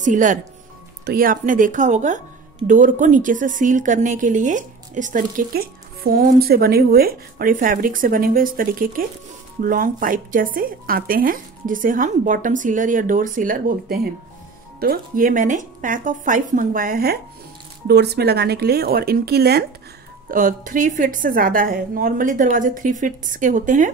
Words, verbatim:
Sealer. तो ये आपने देखा होगा, डोर को नीचे से सील करने के लिए इस तरीके के फोम से बने हुए और ये फैब्रिक से बने हुए इस तरीके के लॉन्ग पाइप जैसे आते हैं, जिसे हम बॉटम सीलर या डोर सीलर बोलते हैं। तो ये मैंने पैक ऑफ फाइव मंगवाया है डोर्स में लगाने के लिए, और इनकी लेंथ थ्री फीट से ज्यादा है। नॉर्मली दरवाजे थ्री फीट के होते हैं,